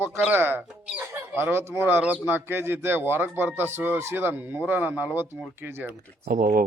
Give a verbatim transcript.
ಬೇಕಾರೆ ಅರವತ್ಮೂರು ಅರವತ್ನಾಲ್ಕು ಕೆಜಿ ಇದ್ದೆ ಹೊರಗೆ ಬರ್ತಾ ಸೀದಾ ನೂರ ನಲ್ವತ್ಮೂರು ಕೆಜಿ ಆಗ್ಬಿಟ್ಟಿತ್ತು.